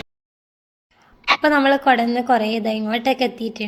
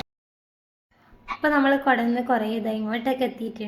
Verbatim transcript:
അപ്പോൾ നമ്മൾ കടന്ന് കുറേ ഇതായി ഇങ്ങോട്ടൊക്കെ എത്തിയിട്ടുണ്ട്.